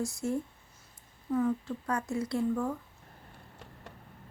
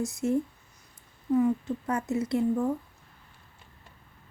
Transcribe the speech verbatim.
একটু পাতিল কিনবো।